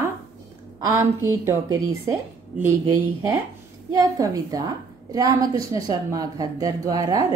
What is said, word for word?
आम की टोकरी से ली गई है। यह कविता रामकृष्ण शर्मा खद्दर द्वारा